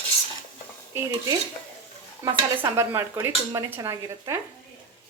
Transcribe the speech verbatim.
ಈ ರೀತಿ ಮಸಾಲೆ ಸಾಂಬಾರು ಮಾಡ್ಕೊಳ್ಳಿ, ತುಂಬಾ ಚೆನ್ನಾಗಿರುತ್ತೆ.